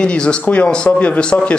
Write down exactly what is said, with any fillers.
zyskują sobie wysokie